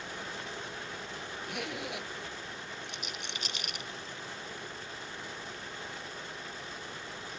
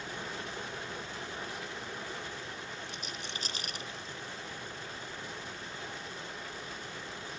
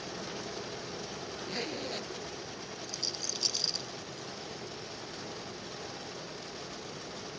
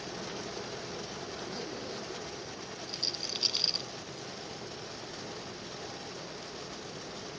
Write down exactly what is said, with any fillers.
(no speech)